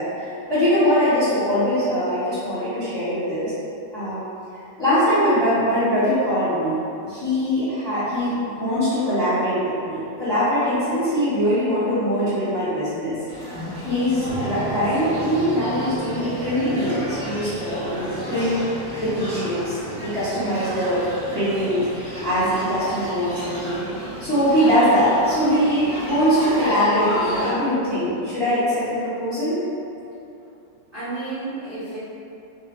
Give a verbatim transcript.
But you know what? I just always, uh, I just wanted to share you this. Um, Last night, my bro- my brother called me. He ha- he wants to collaborate with me. Collaborate in sense he really want to merge with my business. He's r- currently now he's doing a printing business. He used to print the t-shirts. He customize the printing as he custom wants everything. So he does that. So he wants to collaborate with me. What do you think? Should I accept the proposal? I mean, if it